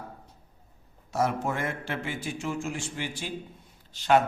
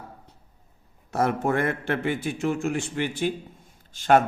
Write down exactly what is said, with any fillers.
তারপরে একটা পেয়েছি চৌচল্লিশ পেয়েছি, সাত